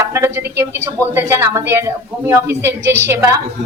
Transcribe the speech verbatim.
আপনারা যদি কেউ কিছু বলতে চান, আমাদের ভূমি অফিসের যে সেবা